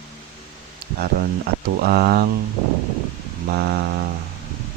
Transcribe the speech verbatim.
aron ato ang ma